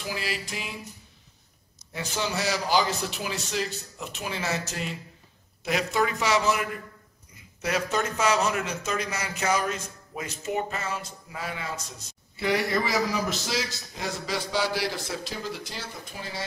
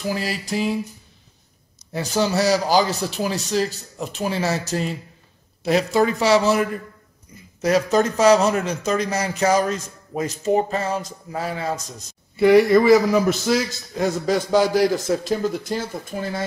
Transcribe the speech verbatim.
twenty eighteen, and some have August the twenty-sixth of twenty nineteen. They have thirty-five hundred. They have three thousand five hundred thirty-nine calories, weighs four pounds, nine ounces. Okay, here we have a number six. It has a best buy date of September the tenth of twenty nineteen.